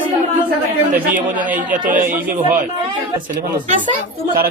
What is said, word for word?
বিয়ে বলে এইভাবে হয় ছেলে মানুষ তারা